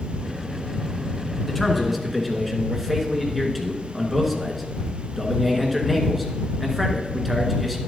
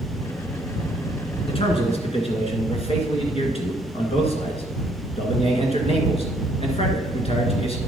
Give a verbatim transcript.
The terms of this capitulation were faithfully adhered to on both sides. D'Aubigné entered Naples, and Frederick retired to Issy.